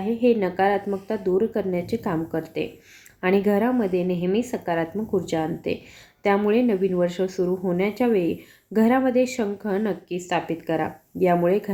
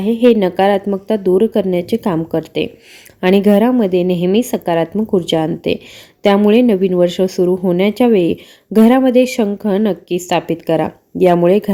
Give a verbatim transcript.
हे नकारात्मकता दूर करण्याचे काम करते आणि घरामध्ये नेहमी सकारात्मक ऊर्जा आणते। त्यामुळे नवीन वर्ष सुरू होण्याच्या वेळी घरामध्ये शंख नक्की स्थापित करा। यामुळे